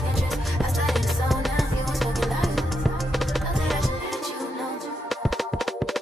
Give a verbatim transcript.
(no speech)